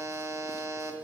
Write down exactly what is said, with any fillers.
(no speech)